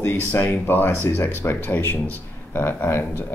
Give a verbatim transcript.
These same biases, expectations, uh, and